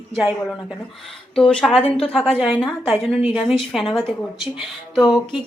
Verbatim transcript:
যাই বলো না কেন। তো সারাদিন তো থাকা যায় না, তাই জন্য নিরামিষ ফেনা ভাতে করছি। তো কি